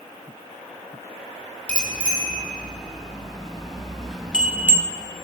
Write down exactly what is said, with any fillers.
(no speech)